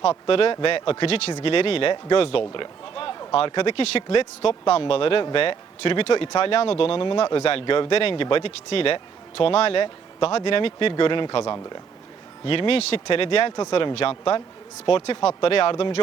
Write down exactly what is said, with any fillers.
patları ve akıcı çizgileriyle göz dolduruyor. Arkadaki şık led stop lambaları ve Turbito Italiano donanımına özel gövde rengi body kiti ile Tonale daha dinamik bir görünüm kazandırıyor. yirmi inçlik telediel tasarım jantlar sportif hatlara yardımcı